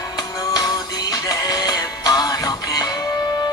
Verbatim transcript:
নদীরে পারকে